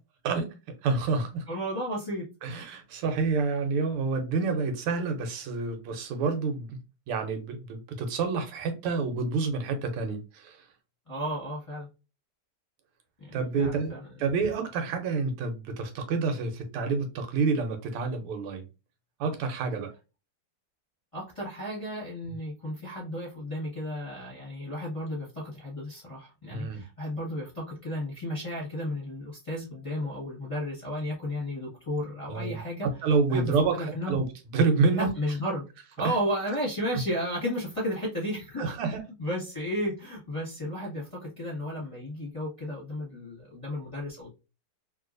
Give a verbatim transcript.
فالموضوع بسيط. صحيح يعني هو الدنيا بقت سهلة بس بس برضه ب يعني ب ب بتتصلّح في حتّة وبتبوظ من حتّة تانية. آه، آه فعلًا. يعني طب فعلًا، ط فعلًا. طب إيه أكتر حاجة أنت بتفتقدها في في التعليم التقليدي لمّا بتتعلم أونلاين؟ أكتر حاجة بقى؟ أكتر حاجة إن يكون في حد واقف قدّامي كده، يعني الواحد برضه بيفتقد الحتّة دي الصراحة، يعني إمم. الواحد برضه بيفتقد كده إن في مشاعر كده من الأستاذ قدّامه أو المُدرِّس أو أيًا يكن يعني دكتور أو أي آه، حاجة، حتى لو الواحد بيضربك، بيفتقد حتى أكنّهم لو بتتضرب لأ منّه؟ مش ضرب، آه هو ماشي، ماشي أكيد مش هافتقد الحتّة دي بس إيه، بس الواحد بيفتقد كده إن هو لمّا ييجي يجاوب كده قدّام ال قدّام المُدرِّس أو